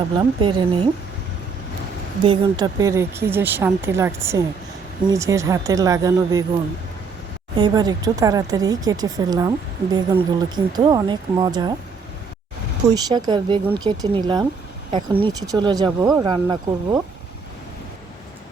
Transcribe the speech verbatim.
ভাবলাম পেরে নেই। বেগুনটা পেরে কি যে শান্তি লাগছে, নিজের হাতে লাগানো বেগুন। এবার একটু তাড়াতাড়ি কেটে ফেললাম। বেগুনগুলো কিন্তু অনেক মজা। পুঁই শাক আর বেগুন কেটে নিলাম। এখন নিচে চলে যাব, রান্না করব।